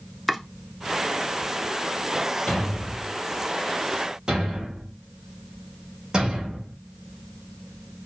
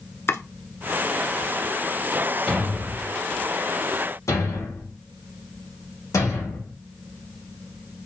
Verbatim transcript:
(no speech)